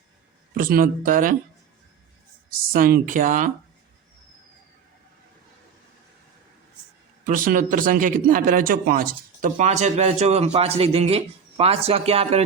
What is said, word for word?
प्रश्नोत्तर संख्या प्रश्नोत्तर संख्या कितना है प्यारे बच्चों? पाँच। तो पाँच है प्यारे बच्चों, हम पाँच लिख देंगे। पाँच का क्या प्यारे